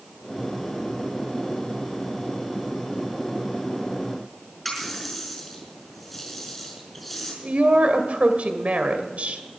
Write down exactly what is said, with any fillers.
You're approaching marriage.